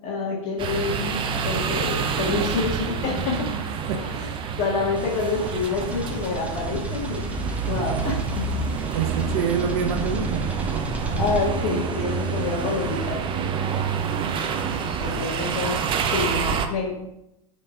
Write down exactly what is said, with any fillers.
uh, quiero comer sushi. Solamente con el primer sushi me da para eso. Wow. ¿El sushi es lo que más me gusta? Ah, sí, sí, es lo que más me gusta. Sí, me